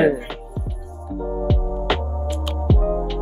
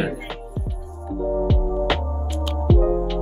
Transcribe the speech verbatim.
है।